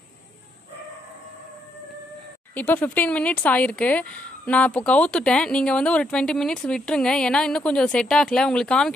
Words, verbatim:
இப்போ fifteen minutes ஆயிருக்கு. நான் இப்போ கவுத்துட்டேன். நீங்கள் வந்து ஒரு டுவெண்ட்டி மினிட்ஸ் விட்டுருங்க, ஏன்னா இன்னும் கொஞ்சம் செட் ஆகலை. உங்களுக்கு காமி